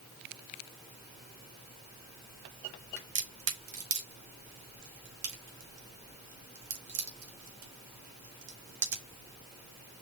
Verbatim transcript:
(no speech)